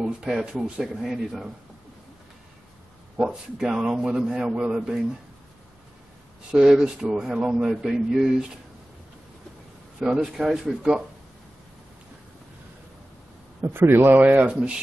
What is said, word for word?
Power tools second hand, you know what's going on with them, how well they've been serviced or how long they've been used. So in this case we've got a pretty low hours machine.